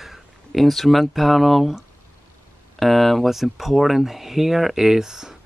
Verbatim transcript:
instrument panel. And what's important here is